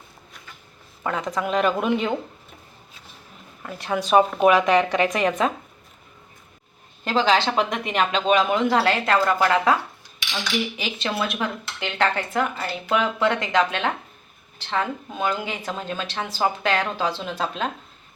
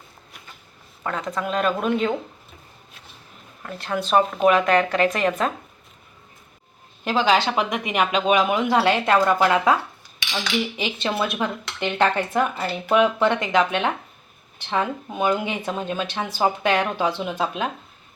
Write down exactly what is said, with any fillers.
पण आता चांगलं रगडून घेऊ आणि छान सॉफ्ट गोळा तयार करायचा याचा. हे बघा अशा पद्धतीने आपला गोळा मळून झाला आहे. त्यावर आपण आता अगदी एक चम्मचभर तेल टाकायचं आणि प परत एकदा आपल्याला छान मळून घ्यायचं, म्हणजे मग छान सॉफ्ट तयार होतो अजूनच आपला.